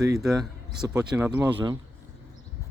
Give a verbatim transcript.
Idę w Sopocie nad morzem.